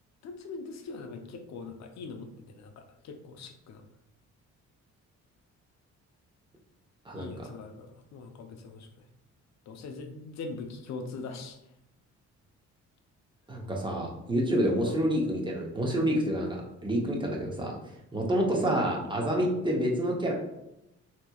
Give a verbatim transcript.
タッチメント好きはなんか結構なんかいいの持ってて、なんか結構シックな。あ、いいやつがあるから、もうなんか別に欲しくない。どうせぜ全部共通だし。なんかさ、YouTube で面白リークみたいな、面白リークっていうかなんかリーク見たんだけどさ、もともとさ、アザミって別のキャラ、